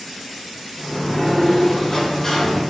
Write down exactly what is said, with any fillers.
(no speech)